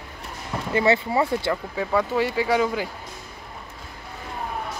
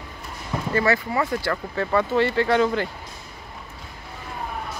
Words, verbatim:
E mai frumoasă cea cu pe patoii pe care o vrei.